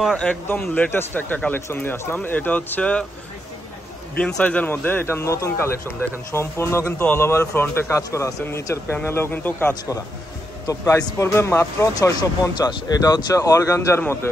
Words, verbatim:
একদম লেটেস্ট একটা কালেকশন নিয়ে আসলাম। এটা হচ্ছে বিন সাইজের মধ্যে, এটা নতুন কালেকশন। দেখেন সম্পূর্ণ কিন্তু অল ওভার ফ্রন্টে কাজ করা আছে, নিচের প্যানেলেও কিন্তু কাজ করা। তো প্রাইস পড়বে মাত্র ছয়শো পঞ্চাশ। এটা হচ্ছে অর্গানজার মধ্যে।